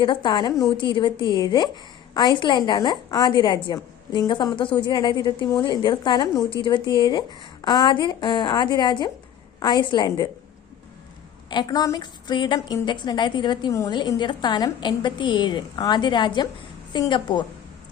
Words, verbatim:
യുടെ സ്ഥാനം നൂറ്റി ഇരുപത്തി ഏഴ്. ഐസ്ലാൻഡാണ് ആദ്യ രാജ്യം. ലിംഗസമത്വ സൂചിക രണ്ടായിരത്തി ഇരുപത്തി മൂന്നിൽ ഇന്ത്യയുടെ സ്ഥാനം നൂറ്റി ഇരുപത്തി ഏഴ്. ആദ്യ ആദ്യ രാജ്യം ഐസ്ലാൻഡ്. എക്കണോമിക്സ് ഫ്രീഡം ഇൻഡെക്സ് രണ്ടായിരത്തി ഇരുപത്തി മൂന്നിൽ ഇന്ത്യയുടെ സ്ഥാനം എൺപത്തി ഏഴ്. ആദ്യ രാജ്യം സിംഗപ്പൂർ.